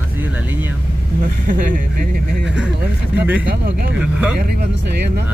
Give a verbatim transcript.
Sigue la línea. Medio, medio, no, no, está apuntado acá, porque allá arriba no se ve nada.